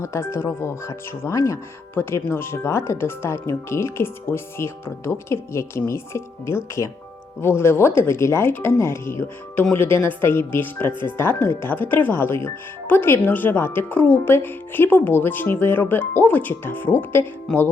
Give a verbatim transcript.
Та здорового харчування потрібно вживати достатню кількість усіх продуктів, які містять білки. Вуглеводи виділяють енергію, тому людина стає більш працездатною та витривалою. Потрібно вживати крупи, хлібобулочні вироби, овочі та фрукти, молоко.